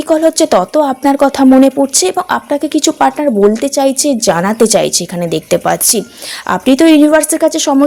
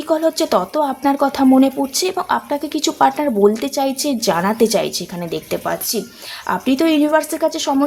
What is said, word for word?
Call হচ্ছে তত আপনার কথা মনে পড়ছে এবং আপনাকে কিছু পার্টনার বলতে চাইছে, জানাতে চাইছে। এখানে দেখতে পাচ্ছি আপনি তো ইউনিভার্সের কাছে